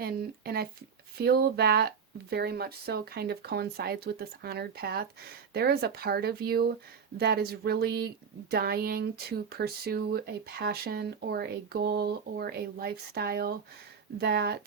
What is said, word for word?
and and I f feel that very much so kind of coincides with this honored path. There is a part of you that is really dying to pursue a passion or a goal or a lifestyle that